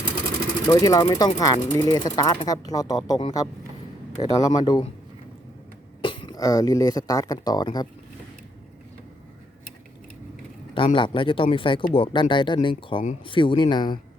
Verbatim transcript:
โดยที่เราไม่ต้องผ่านรีเลย์สตาร์ทนะครับเราต่อตรงนะครับเดี๋ยวเรามาดูเอ่อรีเลย์สตาร์ทกันต่อนะครับตามหลักแล้วจะต้องมีไฟเข้าบวกด้านใดด้านหนึ่งของฟิวนี่นะ